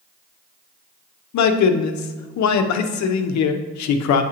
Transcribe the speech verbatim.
My goodness, why am I sitting here? She cried.